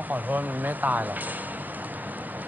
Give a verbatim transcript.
ขอโทษมันไม่ตายหรอก